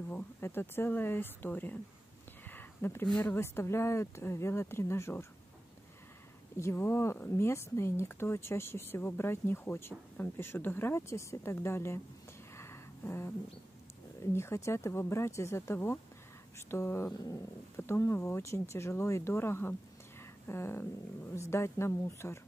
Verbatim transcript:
Это целая история. Например, выставляют велотренажер. Его местные никто чаще всего брать не хочет. Там пишут «гратис» и так далее. Не хотят его брать из-за того, что потом его очень тяжело и дорого сдать на мусор.